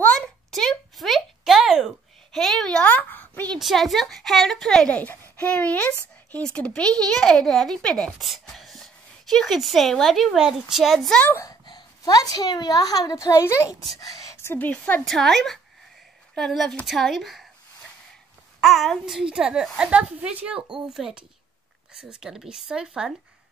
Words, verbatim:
One, two, three, go! Here we are, me and Shadow having a play date. Here he is. He's going to be here in any minute. You can say when you're ready, Chenzo. But here we are having a play date. It's going to be a fun time. We had a lovely time. And we've done a, another video already. This is going to be so fun.